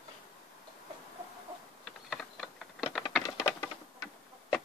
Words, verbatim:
(no speech)